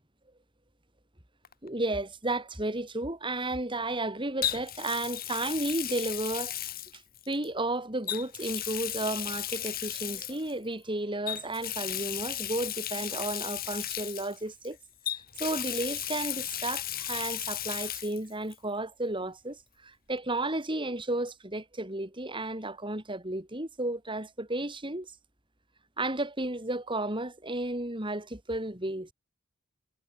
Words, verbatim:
Yes, that's very true, and I agree with it. And timely deliver free of the goods improves our market efficiency. Retailers and consumers both depend on our punctual logistics. So delays can disrupt and supply chains and cause the losses. Technology ensures predictability and accountability. So transportations underpins the commerce in multiple ways.